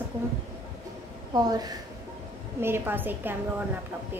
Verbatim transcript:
सकूँ। और मेरे पास एक कैमरा और लैपटॉप भी